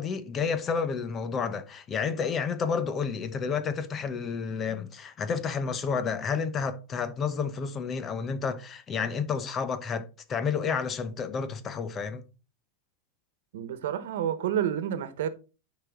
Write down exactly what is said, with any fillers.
دي جايه بسبب الموضوع ده. يعني انت ايه، يعني انت برضو قول لي، انت دلوقتي هتفتح ال... هتفتح المشروع ده، هل انت هت... هتنظم فلوسه منين، او ان انت يعني انت واصحابك هتعملوا ايه علشان تقدروا تفتحوه، فاهم؟ بصراحة هو كل اللي انت محتاج